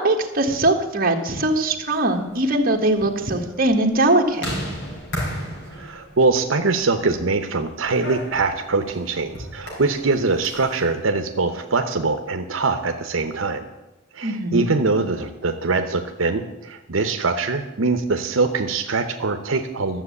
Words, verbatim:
What makes the silk threads so strong, even though they look so thin and delicate? Well, spider silk is made from tightly packed protein chains, which gives it a structure that is both flexible and tough at the same time. Mm-hmm. Even though the, the threads look thin, this structure means the silk can stretch or take a